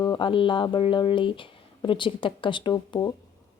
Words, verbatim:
ಅಲ್ಲ, ಬೆಳ್ಳುಳ್ಳಿ, ರುಚಿಗೆ ತಕ್ಕಷ್ಟು ಉಪ್ಪು,